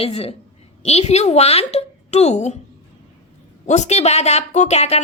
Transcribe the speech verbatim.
if you want to, उसके बाद आपको क्या करना